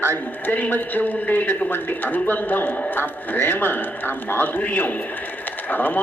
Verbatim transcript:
ఆ ఇద్దరి మధ్య ఉండేటటువంటి అనుబంధం, ఆ ప్రేమ, ఆ మాధుర్యం పరమ